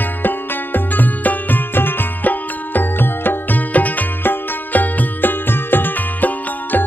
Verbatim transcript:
(no speech)